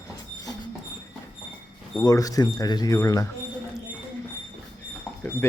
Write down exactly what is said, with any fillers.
ಓಡಿಸ್ತೀನಿ ತಡೀರಿ ಇವಳನ್ನ.